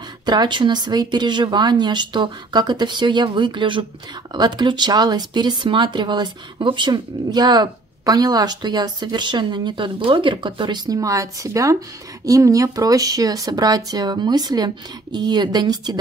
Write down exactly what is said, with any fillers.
трачу на свои переживания, что как это все я выгляжу, отключалась, пересматривалась. В общем, я поняла, что я совершенно не тот блогер, который снимает себя, и мне проще собрать мысли и донести до